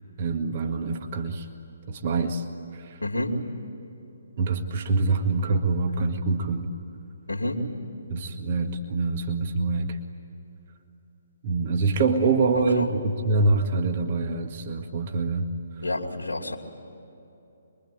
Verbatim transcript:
ähm, weil man einfach gar nicht das weiß. Mhm. Und dass bestimmte Sachen dem Körper überhaupt gar nicht gut können. Mhm. Das wäre halt, ja, das wäre ein bisschen wack. Also ich glaube, overall gibt es mehr Nachteile dabei als äh, Vorteile. Ja, finde ich auch so.